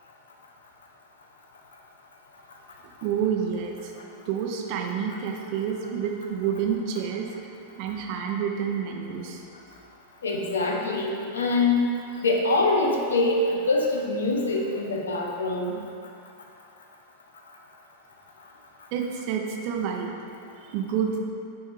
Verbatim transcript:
Oh, yes, those tiny cafes with wooden chairs and handwritten menus. They always play acoustic music in the background. It sets the vibe. Good